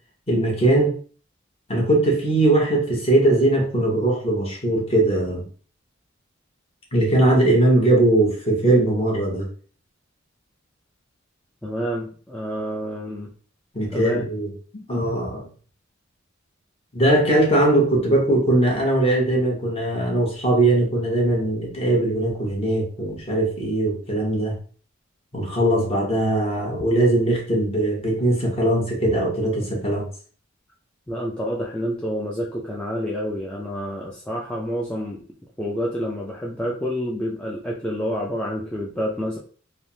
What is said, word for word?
المكان، انا كنت في واحد في السيدة زينب كنا بنروح له مشهور كده، اللي كان عادل امام جابه في فيلم مرة ده. تمام. آم... تمام. متهيألي اه. ده اكلت عنده، كنت باكل، كنا انا والعيال دايما، كنا انا واصحابي يعني كنا دايما نتقابل وناكل هناك ومش عارف ايه والكلام ده، ونخلص بعدها ولازم نختم ب- باتنين سكالانس كده او ثلاثة سكالانس. لا، انت واضح ان انتوا مزاجكم كان عالي قوي. انا الصراحة معظم خروجاتي لما بحب اكل بيبقى الاكل اللي هو عبارة عن كريبات مثلا.